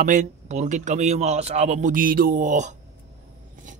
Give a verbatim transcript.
amin, porkit kami yung mga kasama mo dito.